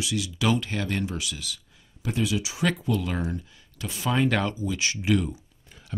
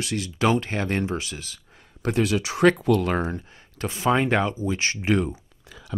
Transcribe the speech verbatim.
don't have inverses, but there's a trick we'll learn to find out which do.